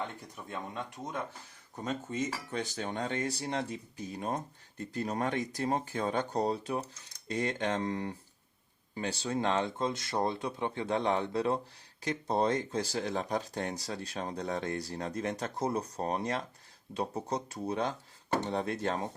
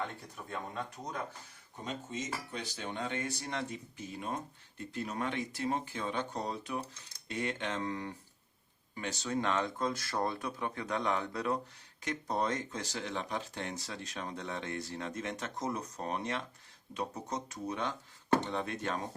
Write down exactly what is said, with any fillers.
che troviamo in natura, come qui. Questa è una resina di pino, di pino marittimo, che ho raccolto e um, messo in alcol, sciolto proprio dall'albero, che poi, questa è la partenza, diciamo, della resina, diventa colofonia dopo cottura, come la vediamo